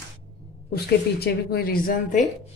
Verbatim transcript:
उसके पीछे भी कोई रीज़न थे।